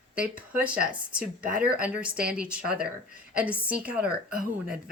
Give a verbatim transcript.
They push us to better understand each other and to seek out our own adventures.